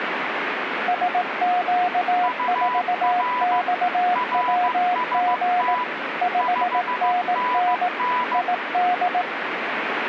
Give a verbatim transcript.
(no speech)